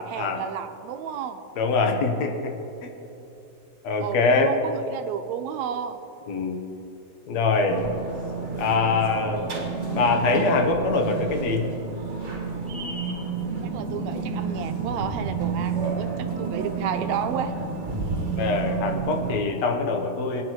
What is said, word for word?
Hẹn à. là lọc đúng không? Đúng rồi. Ok. Ồ, không có nghĩ ra được luôn á ha. Ừ. Rồi à, bà thấy Hàn Quốc nó nổi bật với cái gì? Chắc là tôi nghĩ chắc âm nhạc quá hả, hay là đồ ăn nữa, chắc tôi nghĩ được hai cái đó quá. Về Hàn Quốc thì trong cái đầu của tôi